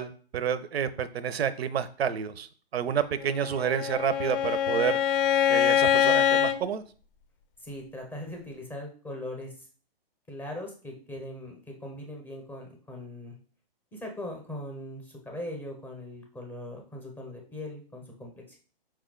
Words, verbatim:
pero eh, pertenece a climas cálidos. ¿Alguna pequeña sugerencia rápida para poder que esas personas estén más cómodas? Sí, tratar de utilizar colores claros que queden que combinen bien con con quizá con con su cabello, con el color con su tono de piel, con su complexión.